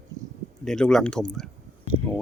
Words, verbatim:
เดี๋ยวลูกลังถมโอ้